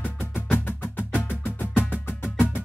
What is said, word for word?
(no speech)